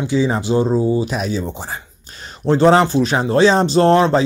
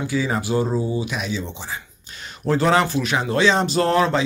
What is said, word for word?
که این ابزار رو تهیه بکنن. امیدوارم فروشنده های ابزار و